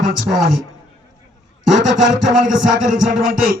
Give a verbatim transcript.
పంచుకోవాలి. యువత కార్యక్రమానికి సహకరించినటువంటి